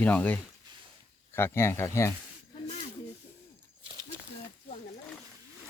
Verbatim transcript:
พี่น้องเลยขากแห้งขากแห้ง